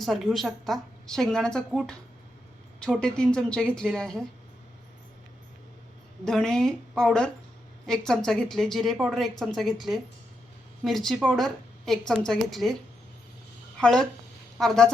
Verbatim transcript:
Sir घेऊ शकता। शेंगदाण्याचा कूट छोटे तीन चमचे घेतलेले आहे। धणे पावडर एक चमचा घेतले, जिरे पावडर एक चमचा घेतले, मिरची पावडर एक चमचा घेतले, हळद अर्धा